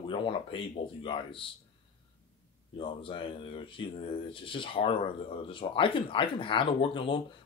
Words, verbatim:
We don't want to pay both you guys. You know what I'm saying? It's just harder on this one. I can I can handle working alone,